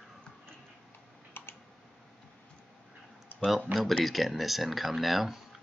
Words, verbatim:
Well, nobody's getting this income now.